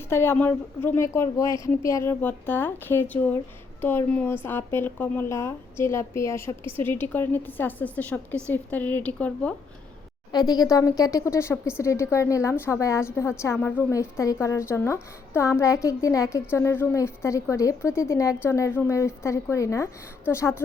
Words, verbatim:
ইফতারি আমার রুমে করব। এখানে পেয়ারার ভর্তা, খেজুর, তরমুজ, আপেল, কমলা, জিলাপি আর সব কিছু রেডি করে নিতেছি। আস্তে আস্তে সব কিছু ইফতারি রেডি করব। এদিকে তো আমি কেটে কুটে সব কিছু রেডি করে নিলাম। সবাই আসবে হচ্ছে আমার রুমে ইফতারি করার জন্য। তো আমরা এক এক দিন এক একজনের রুমে ইফতারি করি, প্রতিদিন একজনের রুমে ইফতারি করি না। তো সাত